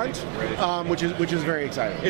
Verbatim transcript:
um, which is which is very exciting.